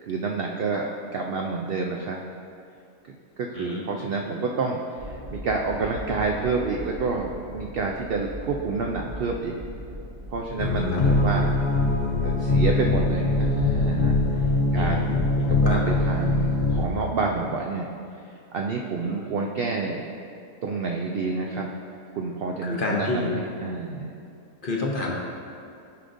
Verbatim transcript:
คือน้ำหนักก็กลับมาเหมือนเดิมนะครับกก็คือเพราะฉะนั้นผมก็ต้องมีการออกกำลังกายเพิ่มอีกแล้วก็มีการที่จะควบคุมน้ำหนักเพิ่มอีกเพราะฉะนั้นมันทำให้ว่าเสียไปหมดเลยนะการกำลังไปทานของนอกบ้านบ่อยๆเนี่ยอันนี้ผมควรแก้ตรงไหนดีนะครับคุณพอจะมีการที่คือต้องถาม